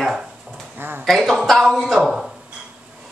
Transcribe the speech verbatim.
Ah. Kaya itong taong ito,